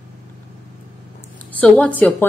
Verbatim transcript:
So what's your point?